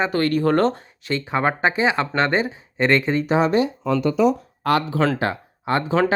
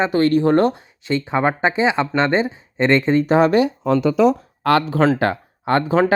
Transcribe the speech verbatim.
তৈরি হলো সেই খাবারটাকে আপনাদের রেখে দিতে হবে অন্তত আধ ঘন্টা আধ ঘন্টা